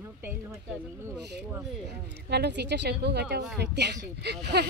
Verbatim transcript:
nó tên hồi trời mình ngủ qua là lúc gì cho sợi cũ cái trong thời tiết